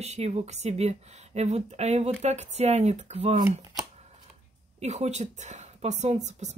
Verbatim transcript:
его к себе, и вот, а его так тянет к вам и хочет по солнцу посмотреть.